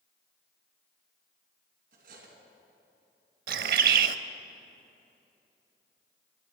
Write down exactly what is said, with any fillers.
(no speech)